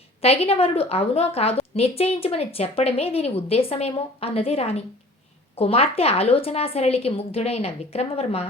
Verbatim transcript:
తగిన వరుడు అవునో కాదో నిశ్చయించమని చెప్పడమే దీని ఉద్దేశమేమో అన్నది రాణి. కుమార్తె ఆలోచనా సరళికి ముగ్ధుడైన విక్రమవర్మ